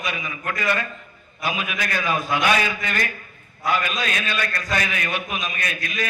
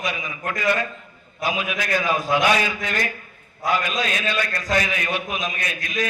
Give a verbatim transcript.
ನನಗೆ ಕೊಟ್ಟಿದ್ದಾರೆ. ತಮ್ಮ ಜೊತೆಗೆ ನಾವು ಸದಾ ಇರ್ತೀವಿ. ತಾವೆಲ್ಲ ಏನೆಲ್ಲ ಕೆಲಸ ಇದೆ ಇವತ್ತು ನಮಗೆ ಜಿಲ್ಲೆ